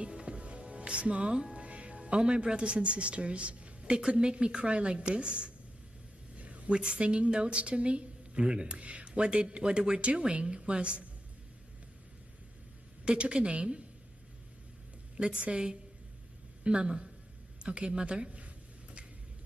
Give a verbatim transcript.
Small, all my brothers and sisters, they could make me cry like this, with singing notes to me. Really? What they, what they were doing was, they took a name, let's say, Mama, okay, mother.